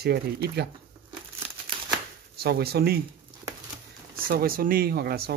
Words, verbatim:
xưa thì ít gặp so với Sony so với Sony hoặc là so